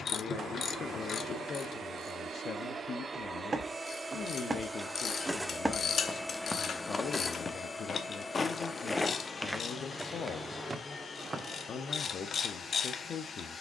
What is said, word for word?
They are each prepared to bedtime by seven p m, only making fourteen miles. Following, they put up their favorite place, Canada Falls. On my hopes of vacations